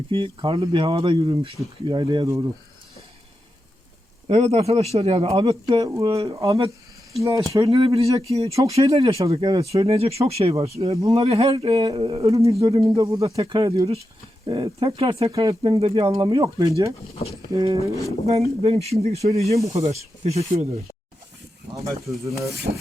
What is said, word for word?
Bir karlı bir havada yürümüştük yaylaya doğru. Evet arkadaşlar, yani Ahmet'le Ahmet'le söylenebilecek çok şeyler yaşadık. Evet, söylenecek çok şey var. Bunları her ölüm yıl dönümünde burada tekrar ediyoruz. Tekrar tekrar etmenin de bir anlamı yok bence. Ben benim şimdiki söyleyeceğim bu kadar. Teşekkür ederim. Ahmet Özün'e